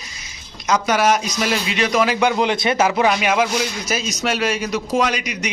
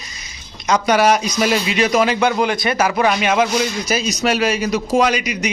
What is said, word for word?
আপনারা ইসমাইলের ভিডিওতে অনেকবার বলেছে, তারপর আমি আবার বলে দিতে চাই, ইসমাইল ভাই কিন্তু কোয়ালিটির দিকে